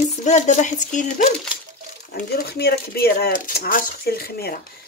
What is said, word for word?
بالنسبه دابا حيت كاين البرد غنديرو خميره كبيره. عاشقتي الخميره،